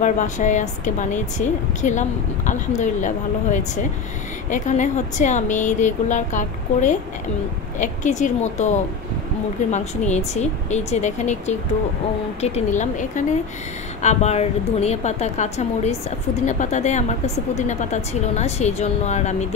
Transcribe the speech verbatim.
আবার বাসায় আজকে বানিয়েছি, খেলাম, আলহামদুলিল্লাহ ভালো হয়েছে। এখানে হচ্ছে আমি রেগুলার কাট করে এক কেজির মতো মুরগির মাংস নিয়েছি। এই যে দেখেন একটু একটু কেটে নিলাম। এখানে আবার ধনিয়া পাতা, কাঁচামরিচ, পুদিনা পাতা দেয়, আমার কাছে পুদিনা পাতা ছিল না, সেই জন্য আর আমি